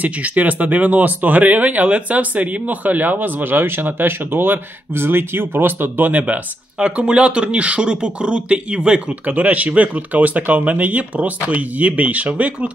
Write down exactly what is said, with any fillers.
тисячі чотириста дев'яносто гривень, але це все рівно халява, зважаючи на те, що долар взлетів просто до небес. Акумуляторні шурупокрути і викрутка. До речі, викрутка ось така у мене є, просто є більша викрутка.